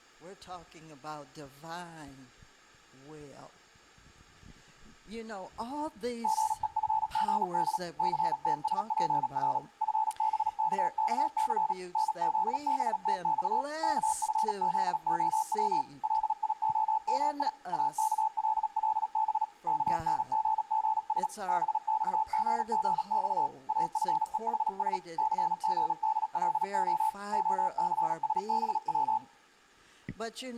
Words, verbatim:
We're talking about divine will. You know, all these powers that we have been talking about, they're attributes that we have been blessed to have received in us from God. It's our, our part of the whole. It's incorporated into our very fiber of our being. But you